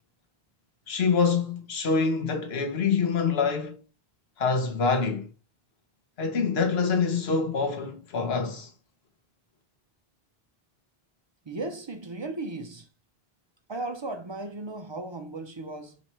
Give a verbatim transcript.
She was showing that every human life has value. I think that lesson is so powerful for us. Yes, it really is. I also admire, you know, how humble she was.